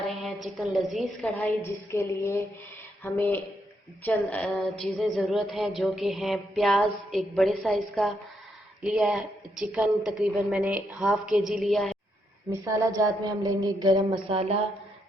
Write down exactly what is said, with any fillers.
रहे हैं चिकन लजीज कढ़ाई, जिसके लिए हमें चंद चीज़ें ज़रूरत हैं, जो कि हैं प्याज एक बड़े साइज़ का लिया है, चिकन तकरीबन मैंने हाफ़ के जी लिया है। मसाला जात में हम लेंगे गरम मसाला,